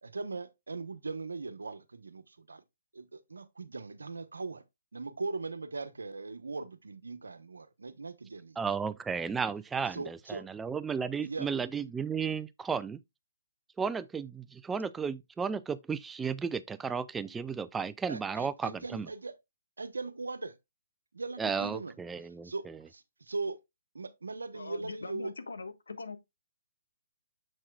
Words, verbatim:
eteme en gud jang nga yen dwal ka jinub Sudan nga ku jang jang ka wan na ma koro mene meter ke war between Dinka and Nuer nga nga ke deni Oh, okay. Now, I so understand. so Hello, melody, yeah melody, gini con. Chwana ke, chwana ke, chwana ke push ye bigger take a rock and ye bigger pie can bar or cock and tum. ajen kuwade jala na tani man Okay, so okay. so melody Uh, yelana you know, yewo chikono, chikono,